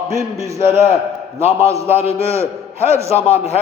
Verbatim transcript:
Rabbim bizlere namazlarını her zaman her